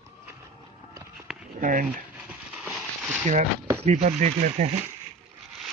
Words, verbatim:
And इसके बाद sleeper देख लेते हैं।